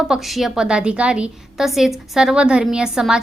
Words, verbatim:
पक्षीय पदाधिकारी तसेच सर्वधर्मीय समाज